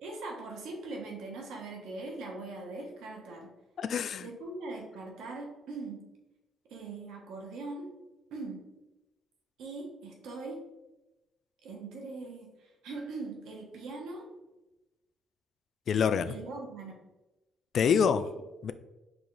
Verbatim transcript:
Esa por simplemente no saber qué es, la voy a descartar. Después voy a descartar eh, acordeón y estoy entre el piano Y el y órgano. el órgano. ¿Te digo?